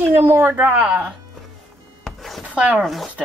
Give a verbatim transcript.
Need more dry flour and stuff.